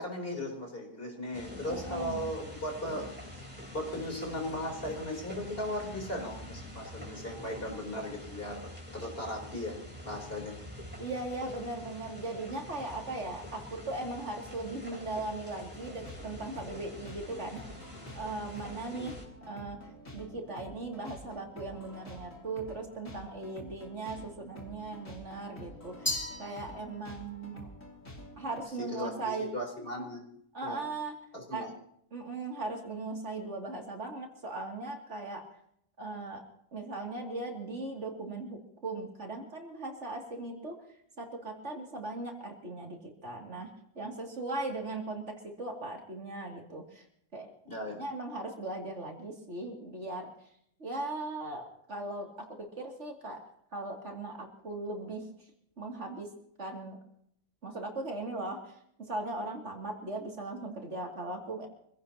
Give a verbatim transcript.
Kami ni terus masih Inggris nih. Terus kalau buat buat penyusunan bahasa Indonesia itu kita harus bisa dong bahasa Indonesia yang baik dan benar gitu biar tetap rapi ya bahasanya. Iya iya benar-benar. Jadinya kayak apa ya? Aku tuh emang harus lebih mendalami lagi tentang K B B I gitu kan. Uh, mana nih uh, di kita ini bahasa baku yang benarnya tuh, terus tentang E Y D-nya, susunannya yang benar gitu. Kayak emang harus menguasai situasi mana uh, uh, harus, uh, mm, mm, harus menguasai dua bahasa banget, soalnya kayak uh, misalnya dia di dokumen hukum, kadang kan bahasa asing itu satu kata bisa banyak artinya di kita. Nah, yang sesuai dengan konteks itu apa artinya gitu. Kayak ya, ya. Emang harus belajar lagi sih biar ya, kalau aku pikir sih kak, kalau karena aku lebih menghabiskan, maksud aku kayak ini loh, misalnya orang tamat dia bisa langsung kerja, kalau aku